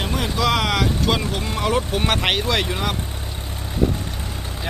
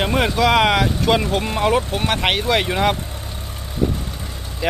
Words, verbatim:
มืดก็ชวนผมเอารถผมมาไถด้วยอยู่นะครับ